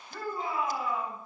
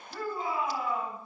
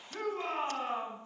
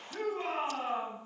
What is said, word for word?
Hurrah!